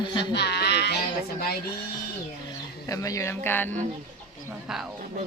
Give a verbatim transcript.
สบายสบายดีเพิ่นมาอยู่นำกันมาเผา